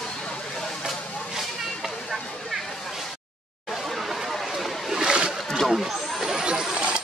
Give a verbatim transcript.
Yo.